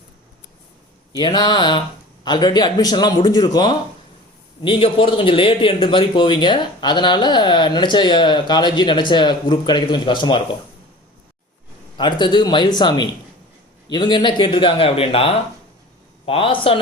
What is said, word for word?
ஏன்னா ஆல்ரெடி அட்மிஷன்லாம் முடிஞ்சிருக்கும், நீங்கள் போகிறது கொஞ்சம் லேட்டு எண்டு மாதிரி போவீங்க. அதனால் நினச்ச காலேஜ் நினச்ச குரூப் கிடைக்கிறது கொஞ்சம் கஷ்டமாக இருக்கும். அடுத்தது மயில்சாமி, இவங்க என்ன கேட்டிருக்காங்க அப்படின்னா, பாஸ் ஆன